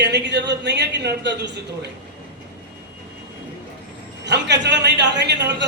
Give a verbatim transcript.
कहने की जरूरत नहीं है कि नर्मदा दूषित हो रही। हम कचरा नहीं डालेंगे नर्मदा